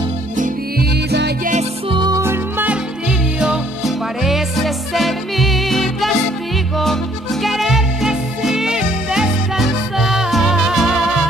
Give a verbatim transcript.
Mi vida ya es un martirio, parece ser mi castigo.